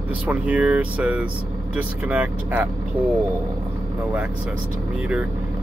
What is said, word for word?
This one here says disconnect at pole, no access to meter.